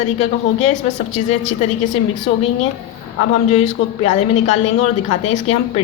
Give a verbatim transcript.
तरीके का हो गया। इसमें सब चीज़ें अच्छी तरीके से मिक्स हो गई हैं। अब हम जो इसको प्याले में निकाल लेंगे और दिखाते हैं इसके हम